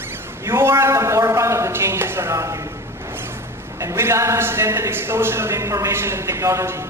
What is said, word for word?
You are at the forefront of the changes around you. And with the unprecedented explosion of information and technology,